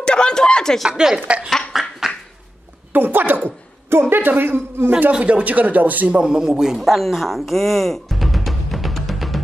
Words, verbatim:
Tabantu ate Tonkwata ku. Tondeta mitafu jabuchika na jabusimba mu bwenyi. Banange.